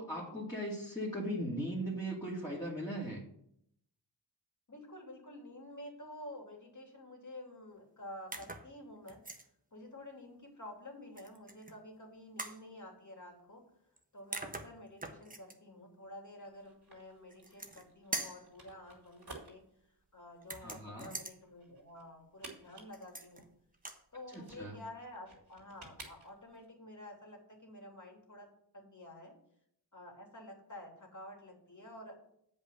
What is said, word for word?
आपको क्या इससे कभी नींद में कोई फ़ायदा मिला है? बिल्कुल, बिल्कुल, नींद में तो मेडिटेशन मुझे उम, क करती ही हूँ मैं। मुझे थोड़ी नींद की प्रॉब्लम भी है, मुझे कभी-कभी नींद नहीं आती है रात को, तो मैं अक्सर मेडिटेशन करती हूँ। थोड़ा देर अगर मैं मेडिटेट करती हूँ और पूरा आँख बंद करके अ, जो हाँ, है पूरा हाँ। मेडिट अ, पूरे ध्यान लगाती हूँ, तो अच्छा, मुझे अच्छा। क्या है ऑट हाँ, अ, ऑटोमेटिक मेरा ऐसा लगता है कि मेरा माइंड थोड़ा थक गया है। अ, ऐसा लगता है, थकावट लगती है और